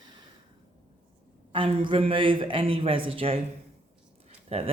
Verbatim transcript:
and remove any residue.